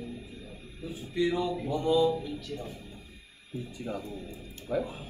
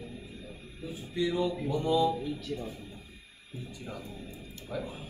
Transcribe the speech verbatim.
숲비록 뭐뭐 일지라도 일지라도가요?